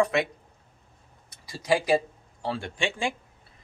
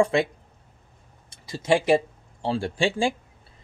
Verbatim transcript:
perfect to take it on the picnic